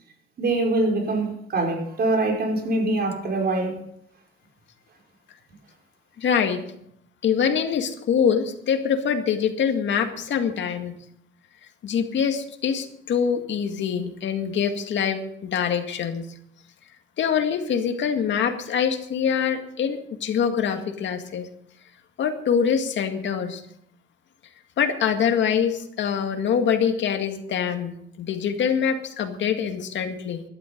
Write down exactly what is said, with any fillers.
They will become collector items maybe after a while. Right. Even in schools, they prefer digital maps sometimes. G P S is too easy and gives live directions. The only physical maps I see are in geography classes or tourist centers. But otherwise, uh, nobody carries them. Digital maps update instantly.